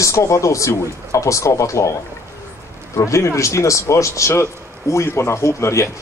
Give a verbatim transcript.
S'ka vadot si uj, apo s'ka batlava. Problemi i Prishtinës është që uji po na hup në rjet.